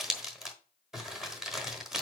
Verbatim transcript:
(no speech)